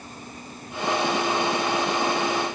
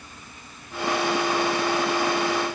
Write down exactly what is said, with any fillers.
(no speech)